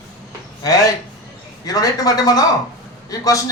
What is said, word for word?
ఈ రెండింటి బట్టి మనం ఈ క్వశ్చన్